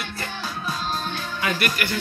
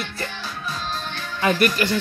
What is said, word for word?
I did